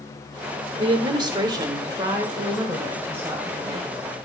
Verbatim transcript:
The administration thrives in a liberal society.